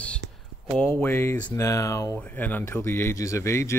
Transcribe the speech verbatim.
always, now, and until the ages of ages.